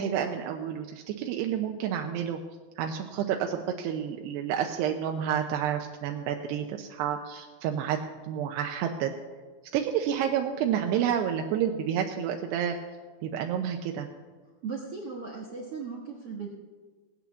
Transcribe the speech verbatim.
بقى من أوله، تفتكري إيه اللي ممكن أعمله علشان خاطر أضبّط لل ل لآسيا نومها تعرف تنام بدري، تصحى في ميعاد محدد، تفتكري في حاجة ممكن نعملها والّا كل البيبيهات في الوقت ده بيبقى نومها كده؟ بُصّي، هو أساسًا ممكن في البداية